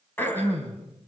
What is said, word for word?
(no speech)